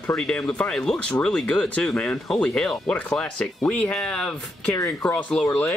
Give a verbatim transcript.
pretty damn good find. It looks really good too, man. Holy hell. What a classic. We have Karrion Kross lower leg.